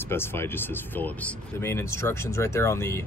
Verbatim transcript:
specified just as Phillips. The main instructions right there on the